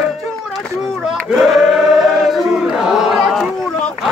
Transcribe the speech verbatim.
Giura, giura!